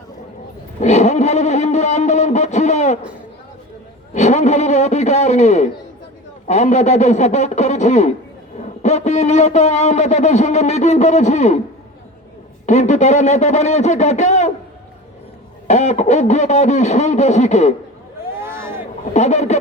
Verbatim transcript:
সংখ্যালঘু হিন্দু আন্দোলন করছিল সংখ্যালঘু অধিকার নিয়ে, আমরা তাদের সাপোর্ট করেছি, প্রতিনিয়ত আমরা তাদের সঙ্গে মিটিং করেছি, কিন্তু তারা নেতা বানিয়েছে কাকে? এক উগ্রবাদী সন্ত্রাসীকে। তাদেরকে